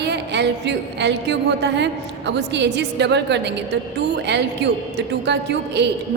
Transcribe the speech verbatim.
ये L cube L cube होता है। अब उसकी एजिस डबल कर देंगे तो टू एल क्यूब, तो टू का क्यूब एट